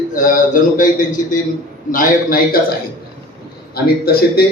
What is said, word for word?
जणू काही त्यांची ते नायक नायिकाच आहेत आणि तसे ते